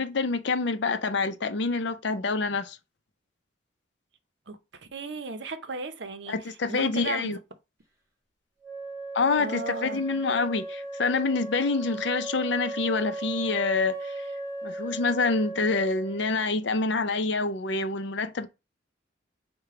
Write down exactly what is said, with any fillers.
يفضل مكمل بقى تبع التأمين اللي هو بتاع الدولة نفسه. اوكي، يعني دي حاجة كويسة، يعني انها هتستفادي كده ايوه. هت- اه هتستفادي اه منه قوي. بس انا بالنسبة لي انت متخيلة الشغل اللي انا فيه ولا فيه آه، ما فيهوش مثلا ت- ان انا يتأمن عليا و- والمرتب